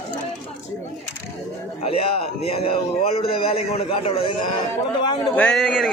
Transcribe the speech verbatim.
அலியா நீ அங்கே ஓட விடுத வேலைக்கு ஒன்று காட்ட விடாது.